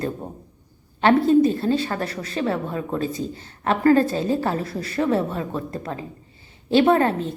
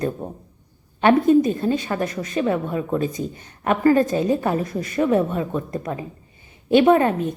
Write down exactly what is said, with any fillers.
দেবো। আমি কিন্তু এখানে সাদা সর্ষে ব্যবহার করেছি, আপনারা চাইলে কালো সর্ষেও ব্যবহার করতে পারেন। এবার আমি